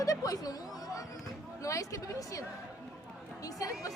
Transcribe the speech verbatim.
Depois, não, não é isso que a Bíblia ensina. Ensina que você